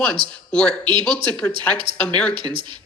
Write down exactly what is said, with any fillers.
ones who are able to protect Americans